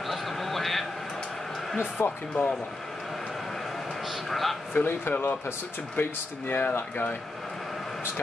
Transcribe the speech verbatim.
Lost the ball here. No fucking ball, man. Felipe Lopez, such a beast in the air, that guy.